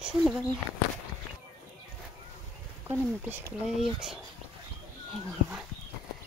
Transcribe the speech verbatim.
Saan na ba niya? Kung naman ito si Kulayayok. Ay, mga.